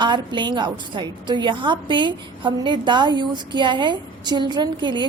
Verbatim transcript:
Are playing outside. तो यहाँ पे हमने द यूज़ किया है चिल्ड्रन के लिए